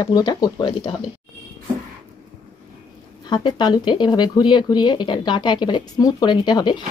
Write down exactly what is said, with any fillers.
পুরোটা কোট করে দিতে হবে। হাতের তালুতে এভাবে ঘুরিয়ে ঘুরিয়ে এটার গাটা একেবারে স্মুথ করে নিতে হবে।